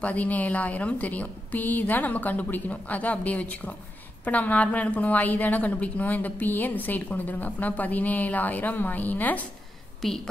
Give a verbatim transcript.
பதினேழாயிரம் தெரியும். P தான் நம்ம கண்டுபிடிக்கணும். அதை அப்படியே வச்சுக்கிறோம். இப்போ நம்ம நார்மலாக என்ன பண்ணுவோம், I தானே கண்டுபிடிக்கணும். இந்த P இந்த சைடு கொண்டு வந்துருங்க. அப்படின்னா பதினேழாயிரம் மைனஸ் P